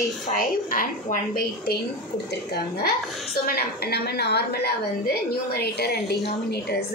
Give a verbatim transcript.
by five and one by ten கொடுத்திருக்காங்க. So நம்ம நம்ம நார்மலாக வந்து நியூமரேட்டர் அண்ட் டினாமினேட்டர்ஸ்